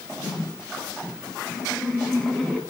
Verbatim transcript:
(no speech)